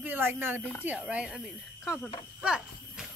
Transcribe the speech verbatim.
be like not a big deal, right? I mean, compliment. But